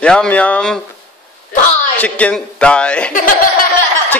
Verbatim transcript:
Yum yum. Die. Chicken die.